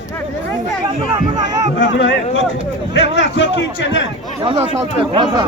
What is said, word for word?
Buna buna ya. Buna buna. Bekle kokin içine. Fazla salça. Fazla.